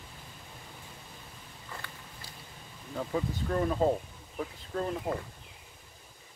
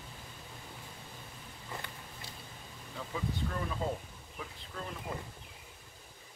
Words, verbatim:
Now put the screw in the hole. Put the screw in the hole.